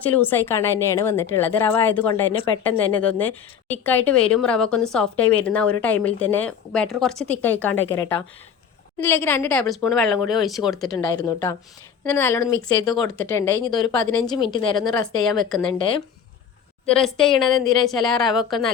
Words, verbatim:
കുറച്ച് ലൂസായി കാണാൻ തന്നെയാണ് വന്നിട്ടുള്ളത്. റവ ആയതുകൊണ്ട് തന്നെ പെട്ടെന്ന് തന്നെ ഇതൊന്ന് തിക്കായിട്ട് വരും. റവക്ക് ഒന്ന് സോഫ്റ്റായി വരുന്ന ഒരു ടൈമിൽ തന്നെ ബാറ്റർ കുറച്ച് തിക്കായി കാണ്ടൊക്കെ കേട്ടോ. ഇതിലേക്ക് രണ്ട് ടേബിൾ സ്പൂൺ വെള്ളം കൂടി ഒഴിച്ച് കൊടുത്തിട്ടുണ്ടായിരുന്നു കേട്ടോ. ഇങ്ങനെ നല്ലോണം മിക്സ് ചെയ്ത് കൊടുത്തിട്ടുണ്ട്. ഇനി ഇതൊരു പതിനഞ്ച് മിനിറ്റ് നേരം ഒന്ന് റെസ്റ്റ് ചെയ്യാൻ വെക്കുന്നുണ്ട്. ഇത് റെസ്റ്റ് ചെയ്യണത് എന്തിനാണെന്ന് വെച്ചാൽ ആ റവ ഒക്കെ